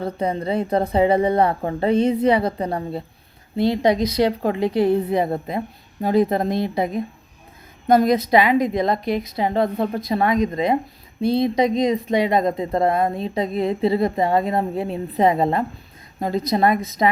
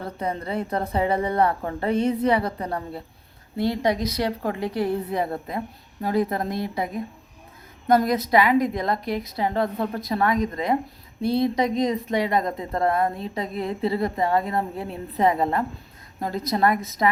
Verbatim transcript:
ಬರುತ್ತೆ ಅಂದರೆ ಈ ಥರ ಸೈಡಲ್ಲೆಲ್ಲ ಹಾಕ್ಕೊಂಡ್ರೆ ಈಸಿ ಆಗುತ್ತೆ, ನಮಗೆ ನೀಟಾಗಿ ಶೇಪ್ ಕೊಡಲಿಕ್ಕೆ ಈಸಿ ಆಗುತ್ತೆ ನೋಡಿ. ಈ ಥರ ನೀಟಾಗಿ ನಮಗೆ ಸ್ಟ್ಯಾಂಡ್ ಇದೆಯಲ್ಲ, ಕೇಕ್ ಸ್ಟ್ಯಾಂಡು, ಅದು ಸ್ವಲ್ಪ ಚೆನ್ನಾಗಿದ್ದರೆ ನೀಟಾಗಿ ಸ್ಲೈಡ್ ಆಗುತ್ತೆ, ಈ ಥರ ನೀಟಾಗಿ ತಿರುಗುತ್ತೆ, ಹಾಗೆ ನಮಗೆ ಹಿಂಸೆ ಆಗೋಲ್ಲ ನೋಡಿ. ಚೆನ್ನಾಗಿ ಸ್ಟ್ಯಾಂಡ್